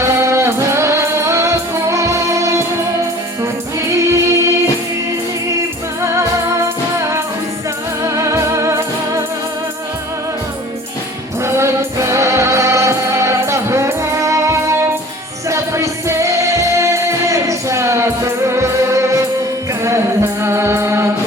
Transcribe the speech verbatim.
Sa presensya ko ka na.